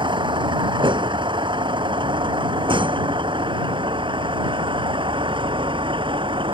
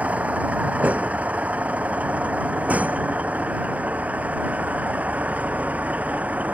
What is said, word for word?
(no speech)